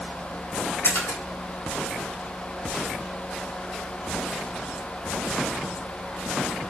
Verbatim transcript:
(no speech)